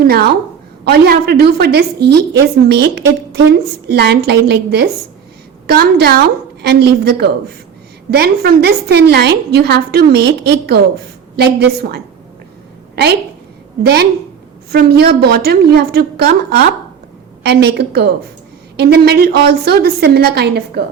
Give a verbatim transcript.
Now all you have to do for this E is make a thin slant line like this, come down and leave the curve. Then from this thin line you have to make a curve like this one, right? Then from here bottom you have to come up and make a curve. In the middle also the similar kind of curve.